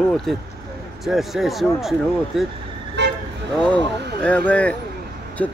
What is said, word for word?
Hoort het, zes, zes zoeken hoort het. Oh, R W.